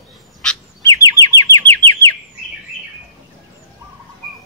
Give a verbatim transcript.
(no speech)